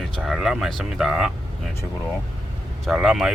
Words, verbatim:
잘 남아 있습니다. 이런 식으로 잘 남아